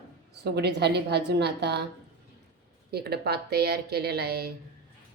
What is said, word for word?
सुगडी झाली भाजून. आता इकडं पाक तयार केलेला आहे.